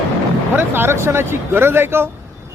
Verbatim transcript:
खरंच आरक्षणाची गरज आहे का?